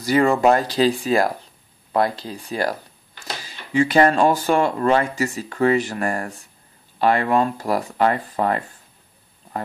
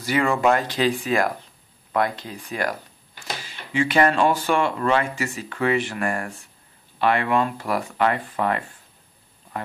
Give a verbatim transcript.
zero by K C L. By K C L. You can also write this equation as I one plus I five